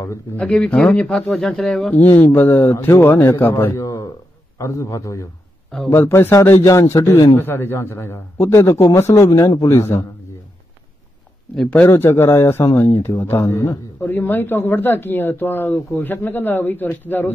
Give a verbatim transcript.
अगे भी थियो नि फातवा जांच रह्यो ई थियो ने एका भाई अर्ज फातो यो बस पैसा रे जान छटी वेनी पैसा रे जान चलाया उते तो को मसलो भी नहीं पुलिस दा ए पैरो चक्कर आया असा ई थियो ता ना और ये माई तो वड़दा की तो को शक न कंदा भई तो रिश्तेदार